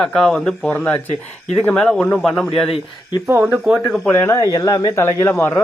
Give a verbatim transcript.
அக்கா வந்து பிறந்தாச்சு. இதுக்கு மேலே ஒன்றும் பண்ண முடியாது. இப்போ வந்து கோர்ட்டுக்கு போலேன்னா எல்லாமே தலைகீழ மாறுறோம்.